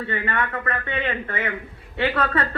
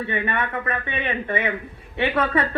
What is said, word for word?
જોઈએ નવા કપડા પહેરીએ ને તો એમ એક વખત